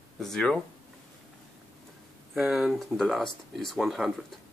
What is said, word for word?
zero, and the last is one hundred.